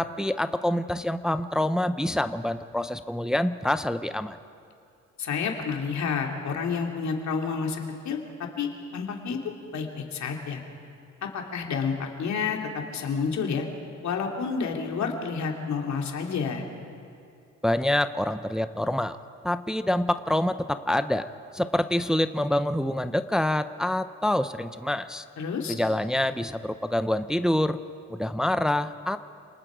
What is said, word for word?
Terapi atau komunitas yang paham trauma bisa membantu proses pemulihan terasa lebih aman. Saya pernah lihat orang yang punya trauma masa kecil, tapi tampaknya itu baik-baik saja. Apakah dampaknya tetap bisa muncul ya, walaupun dari luar terlihat normal saja? Banyak orang terlihat normal, tapi dampak trauma tetap ada, seperti sulit membangun hubungan dekat atau sering cemas. Terus, Gejalanya bisa berupa gangguan tidur, mudah marah,